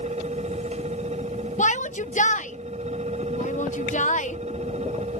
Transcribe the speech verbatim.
Why won't you die? Why won't you die?